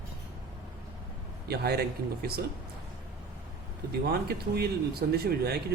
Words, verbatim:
या high ranking officer. तो दीवान के थ्रू ये संदेश मिल जाए कि